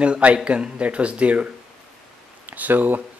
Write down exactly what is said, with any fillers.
icon that was there. So